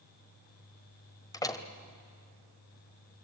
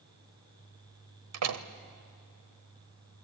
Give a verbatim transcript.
(no speech)